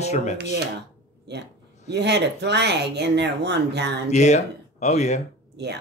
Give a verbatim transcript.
instruments. Yeah, yeah. You had a flag in there one time. Yeah. Oh, yeah. Yeah.